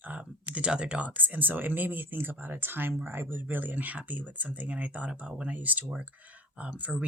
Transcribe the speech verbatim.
um, the other dogs. And so it made me think about a time where I was really unhappy with something. And I thought about when I used to work um, for